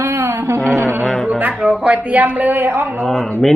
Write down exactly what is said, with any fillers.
อืมดูดักเราคอยเตรียมเลยอ้องโน้